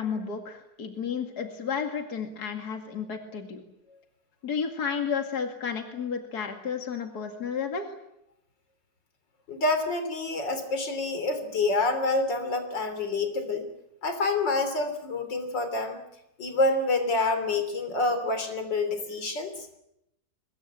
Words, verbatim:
from a book, it means it's well written and has impacted you. Do you find yourself connecting with characters on a personal level? Definitely, especially if they are well developed and relatable. I find myself rooting for them even when they are making uh, questionable decisions.